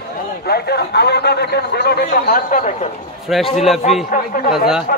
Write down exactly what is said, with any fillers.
Fresh jalebi, Khwaja.